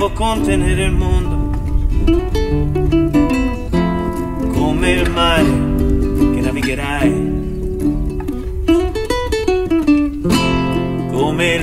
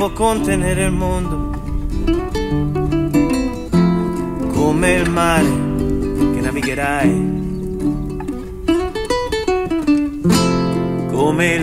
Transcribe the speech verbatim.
Può contenere il mondo come il mare che navigherai, come il